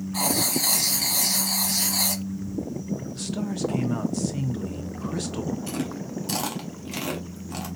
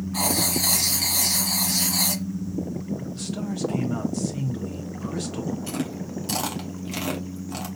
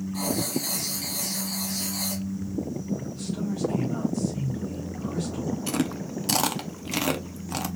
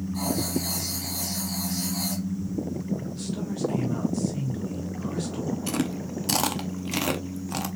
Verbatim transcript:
The stars came out singly and crystal.